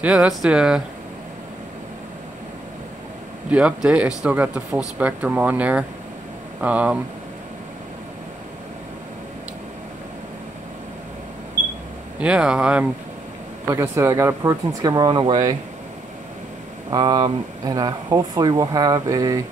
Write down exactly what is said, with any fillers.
Yeah, that's the the update. I still got the full spectrum on there. Um, yeah, I'm like I said, I got a protein skimmer on the way, um, and I hopefully will have a